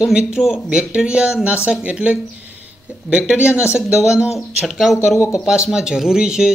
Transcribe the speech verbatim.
તો મિત્રો બેક્ટેરિયા નાશક એટલે બેક્ટેરિયા નાશક દવાનો છંટકાવ કરવો કપાસમાં જરૂરી છે।